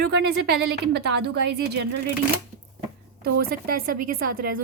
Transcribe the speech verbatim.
शुरू करने से पहले लेकिन बता दूँ गाइस ये जनरल रीडिंग है, तो हो सकता है सभी के साथ रेजोनेट